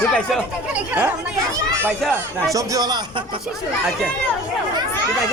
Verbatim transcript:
পাইছো হ্যাঁ পাইছো না সবজিওয়ালা আচ্ছা